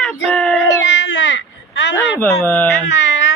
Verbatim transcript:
Mama. Mama. Mama.